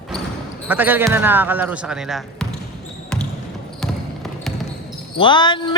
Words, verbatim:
Matagal ka na nakakalaro sa kanila? One